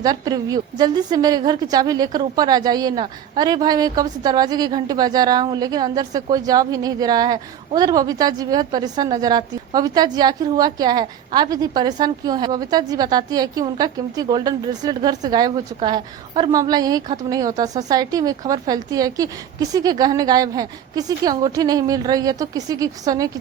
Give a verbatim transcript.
Preview. जल्दी से मेरे घर की चाबी लेकर ऊपर आ जाइए ना। अरे भाई, मैं कब से दरवाजे की घंटी बजा रहा हूँ लेकिन अंदर से कोई जवाब ही नहीं दे रहा है। उधर बबीता जी बेहद परेशान नजर आती। बबीता जी, आखिर हुआ क्या है? आप इतनी परेशान क्यों हैं? बबीता जी बताती है कि उनका कीमती गोल्डन ब्रेसलेट घर से गायब हो चुका है और मामला यही खत्म नहीं होता। सोसाइटी में खबर फैलती है कि किसी के गहने गायब हैं, किसी की अंगूठी नहीं मिल रही है तो किसी की सोने की